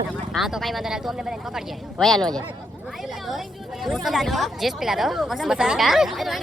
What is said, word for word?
હા તો કઈ વાંધો નહીં, તું અમને બધાને પકડજે. વયા નો છે. જીસ પેલા તો મસંબી કા